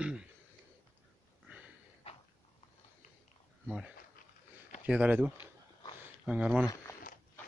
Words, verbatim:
Vale. ¿Quieres darle tú? Venga, hermano.